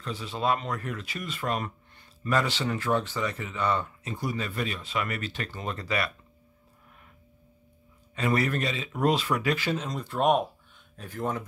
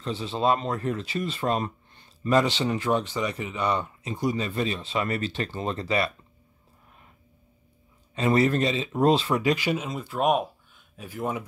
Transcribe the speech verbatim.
because there's a lot more here to choose from, medicine and drugs that I could uh, include in that video. So I may be taking a look at that. And we even get rules for addiction and withdrawal. If you want to